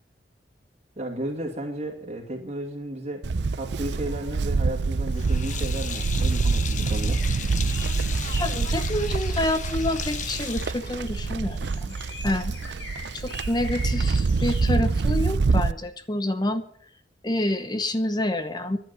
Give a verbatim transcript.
Ya Gözde, sence e, teknolojinin bize kattığı şeyler ne ve hayatımızdan getirdiği şeyler ne? Ne düşünüyorsun bu konuda? Yani teknolojinin hayatımdan pek bir şey götürdüğünü düşünmüyorum ben. Yani çok negatif bir tarafı yok bence. Çoğu zaman e, işimize yarayan.